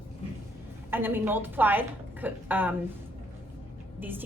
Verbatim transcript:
And then we multiplied um, these